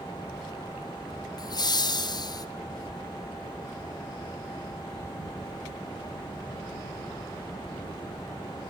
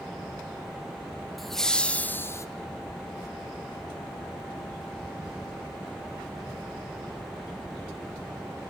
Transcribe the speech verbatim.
(no speech)